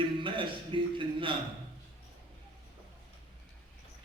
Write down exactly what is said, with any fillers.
Message tonight.